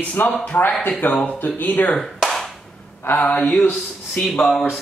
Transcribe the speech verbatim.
It's not practical to either uh, use C B A or